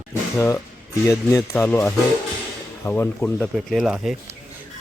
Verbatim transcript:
इथं यज्ञ चालू आहे, हवन कुंड पेटलेला आहे.